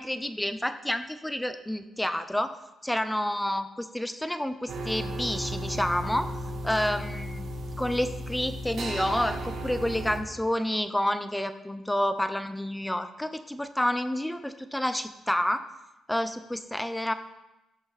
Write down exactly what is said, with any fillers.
incredibile, infatti anche fuori il teatro c'erano queste persone con queste bici, diciamo, ehm, con le scritte New York, oppure con le canzoni iconiche che appunto parlano di New York, che ti portavano in giro per tutta la città, eh, su questa, ed era